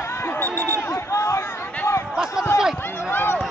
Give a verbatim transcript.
Pass on the side.